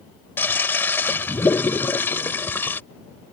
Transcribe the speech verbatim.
(no speech)